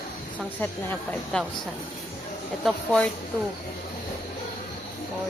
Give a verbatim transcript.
Isang set na yan, five thousand. Ito, four two. four